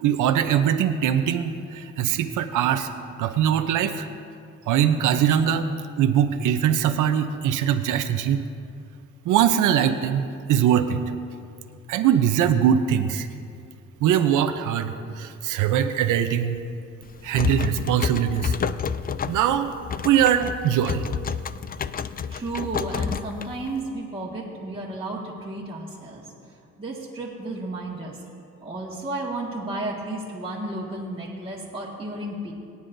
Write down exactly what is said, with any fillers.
We order everything tempting and sit for hours talking about life. Or in Kaziranga, we book elephant safari instead of just jeep. Once in a lifetime is worth it. And we deserve good things. We have worked hard, survived adulting, handled responsibilities. Now we earn joy. True, and sometimes we forget we are allowed to treat ourselves. This trip will remind us. Also, I want to buy at least one local necklace or earring piece